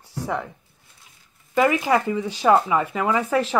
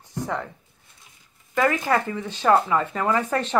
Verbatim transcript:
So, very carefully with a sharp knife. Now when I say sharp,